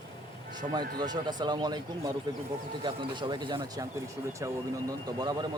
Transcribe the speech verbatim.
সম্মানিত দর্শক, আসসালামু আলাইকুম। মারুফ একুর পক্ষ থেকে আপনাদের সবাইকে জানাচ্ছি আন্তরিক শুভেচ্ছা ও অভিনন্দন। তো বরাবরের